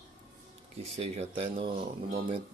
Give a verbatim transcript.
que seja até no, no momento